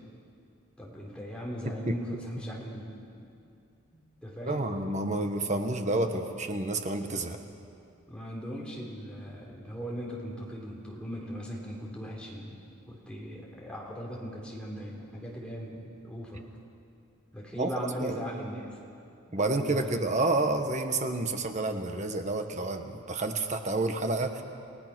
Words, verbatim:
طب انت يا عم ساعدني ما تفهمش عليه. انت لا، فاهم؟ ما ما ما بيفهموش دوت، ما بيفهموش ان الناس كمان بتزهق. ما عندهمش ال- اللي هو ان انت تنتقدهم تقول لهم انت مثلا كان كنت وحش هنا، كنت حضرتك ما كانتش جامده هنا، الحاجات اللي هي الاوفر، فتلاقيه هو بقى خلاص عمال بقى. يزعق للناس. وبعدين كده كده اه اه آه، زي مثلا مسلسل طالع من الرازق دوت، لو دخلت فتحت اول حلقه